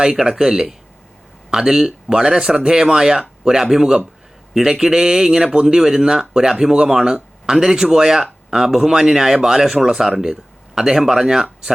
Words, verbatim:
ആയി കിടക്കുകയല്ലേ. അതിൽ വളരെ ശ്രദ്ധേയമായ ഒരഭിമുഖം, ഇടയ്ക്കിടെ ഇങ്ങനെ പൊന്തി വരുന്ന ഒരഭിമുഖമാണ് അന്തരിച്ചു പോയ ബഹുമാന്യനായ ബാലകൃഷ്ണപിള്ള സാറിൻ്റേത്. അദ്ദേഹം പറഞ്ഞ